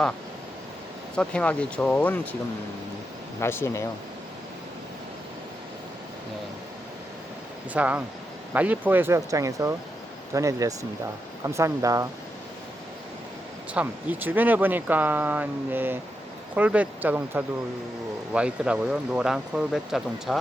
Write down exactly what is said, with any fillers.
서핑하기 좋은 지금 날씨네요. 네. 이상 말리포 해수욕장에서 전해드렸습니다. 감사합니다. 참, 이 주변에 보니까 이제 콜벳 자동차도 와 있더라고요. 노란 콜벳 자동차.